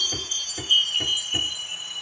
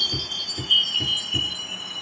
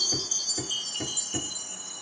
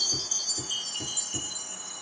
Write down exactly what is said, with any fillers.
(no speech)